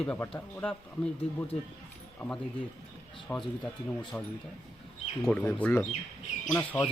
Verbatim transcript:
এই ব্যাপারটা ওরা আমি দেখবো যে আমাদের যে সহযোগিতা তৃণমূল সহযোগিতা করবে বললো ওনার সহযোগিতা